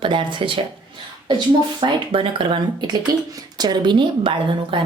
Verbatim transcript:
પદાર્થ છે. અજમો ફેટ બર્ન કરવાનું એટલે કે ચરબીને બાળવાનું કામ